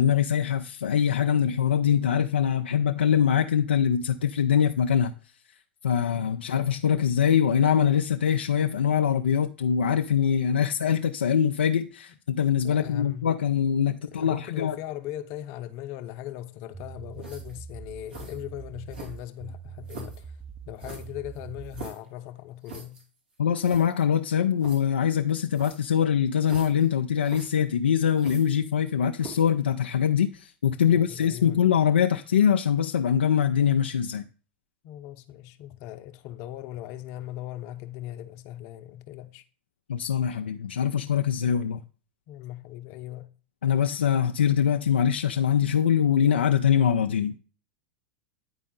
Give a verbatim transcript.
دماغي سايحة في أي حاجة من الحوارات دي. أنت عارف أنا بحب أتكلم معاك، أنت اللي بتستف لي الدنيا في مكانها. فمش عارف أشكرك إزاي. وأي نعم أنا لسه تايه شوية في أنواع العربيات، وعارف إني أنا سألتك سؤال مفاجئ. أنت بالنسبة لا لك يا عم، الموضوع كان إنك تطلع ممكن لو في حاجة. عربية تايهة على دماغي ولا حاجة، لو افتكرتها بقول لك. بس يعني الام جي خمسة انا شايفه مناسبة لحد دلوقتي. لو حاجة جديدة جت على دماغي هعرفك على طول يعني. خلاص أنا معاك على الواتساب، وعايزك بس تبعت لي صور الكذا نوع اللي أنت قلت لي عليه، السيات إبيزا والإم جي خمسة. ابعت لي الصور بتاعت الحاجات دي، واكتب لي بس اسم ايوه، كل عربية تحتيها عشان بس أبقى مجمع الدنيا ماشية إزاي. خلاص ماشي، انت ادخل دور، ولو عايزني يا عم ادور معاك الدنيا هتبقى سهلة يعني، متقلقش. خلصانة يا حبيبي، مش عارف أشكرك إزاي والله. يا عم حبيبي، ايوه. انا بس هطير دلوقتي معلش عشان عندي شغل، ولينا قعدة تاني مع بعضينا.